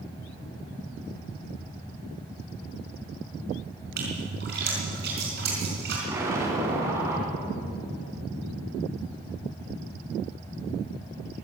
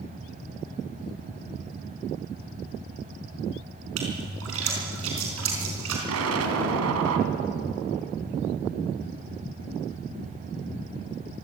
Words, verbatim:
(no speech)